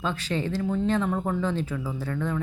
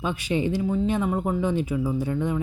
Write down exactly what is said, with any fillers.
പക്ഷേ ഇതിന് മുന്നേ നമ്മൾ കൊണ്ടുവന്നിട്ടുണ്ട്, ഒന്ന് രണ്ട് തവണ